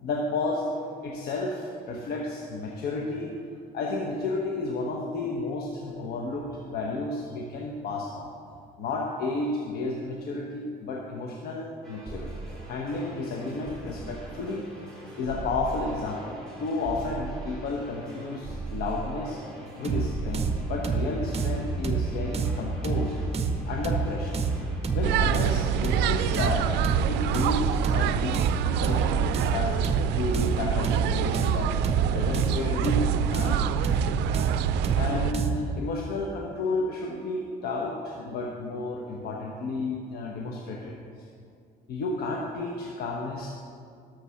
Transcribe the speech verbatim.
That pause itself reflects maturity. I think maturity is one of the most overlooked values we can pass on. Not age based maturity, but emotional maturity. Handling disagreement respectfully is a powerful example. Too often people confuse loudness with strength, but real strength is staying composed under pressure. When others resist that, and emotional control should be taught, but more importantly, uh, demonstrated. You can't teach calmness